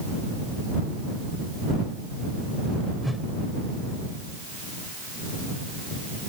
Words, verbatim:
(no speech)